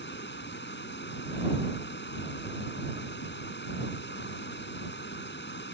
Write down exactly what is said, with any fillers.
(no speech)